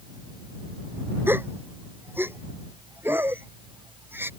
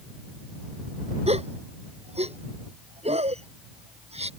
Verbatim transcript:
(no speech)